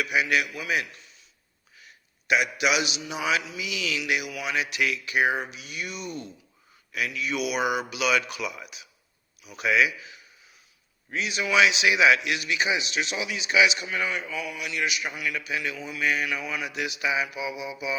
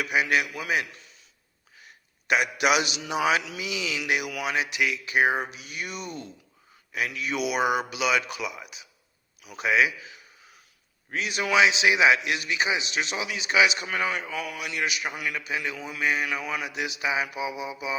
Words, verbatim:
independent women. That does not mean they want to take care of you and your blood clot. Okay? Reason why I say that is because there's all these guys coming out, oh, I need a strong independent woman, I want a this, that, blah, blah, blah.